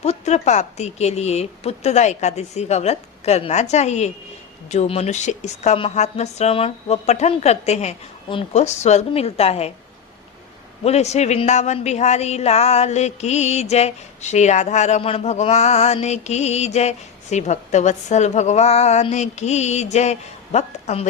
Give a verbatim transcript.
पुत्र प्राप्ति के लिए पुत्रदा एकादशी का व्रत करना चाहिए। जो मनुष्य इसका महात्मा श्रवण व पठन करते हैं उनको स्वर्ग मिलता है। बोले श्री वृंदावन बिहारी लाल की जय, श्री राधा रमण भगवान की जय, श्री भक्त वत्सल भगवान की जय। भक्त